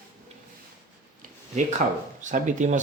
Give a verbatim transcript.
રેખાઓ સાબિતીમાં